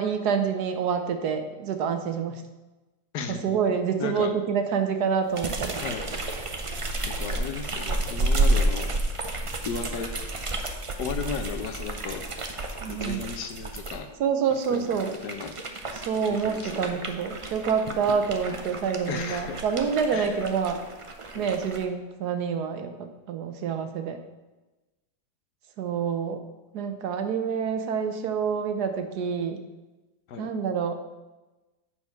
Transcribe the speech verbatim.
いい感じに終わってて、ちょっと安心しました。すごい絶望的な感じかなと思ったら。はい。なんかあれですよね、今までの噂、終わる前の噂だと、全員死ぬとか。そうそうそうそう。そう思ってたんだけど、よかったと思って最後みんな、まあみんなじゃないけど、まあね、主人さんにんはやっぱあの幸せで。そう、なんかアニメ最初見たとき、はい。なんだろ